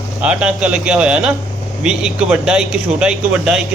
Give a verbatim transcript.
ਆਹ ਟਾਂਕਾ ਲੱਗਿਆ ਹੋਇਆ ਨਾ ਵੀ ਇੱਕ ਵੱਡਾ ਇੱਕ ਛੋਟਾ ਇੱਕ ਵੱਡਾ ਇੱਕ